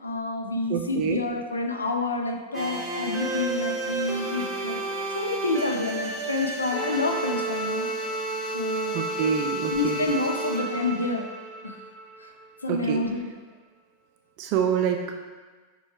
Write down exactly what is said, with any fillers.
uh, we sit Okay. together for an hour, like talk everything, like we eat, like so many things are there, like french fry. I love french fry, you know. So Okay. we spend Okay. lots of the time there. It's a Okay. memory. So like